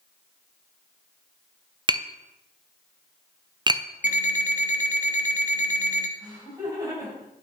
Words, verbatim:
(no speech)